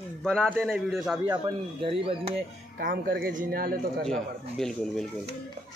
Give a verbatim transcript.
बनाते नहीं वीडियोस, अभी अपन गरीब आदमी काम करके जीने वाले तो करना पड़ता है। बिल्कुल बिल्कुल।